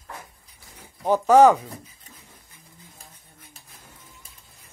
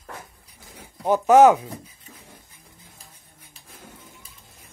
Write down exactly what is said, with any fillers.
Otávio.